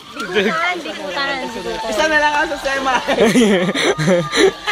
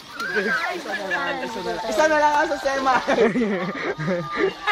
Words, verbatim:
Likutan, likutan. Isa na lang ang sa sema.